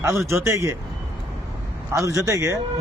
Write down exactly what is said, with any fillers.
ಅದ್ರ ಜೊತೆಗೆ ಅದ್ರ ಜೊತೆಗೆ